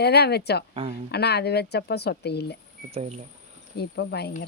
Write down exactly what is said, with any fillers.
தான் வச்சோம். ஆனால் அது வச்சப்போ சொத்தை இல்லை சொத்தை இல்லை இப்போ பயங்கர